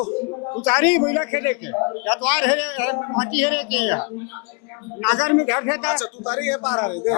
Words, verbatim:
उतारी बोला खेले के यातवार हेरे माटी हेरे के नागर में घर था अच्छा तू तारी है पार आ रहे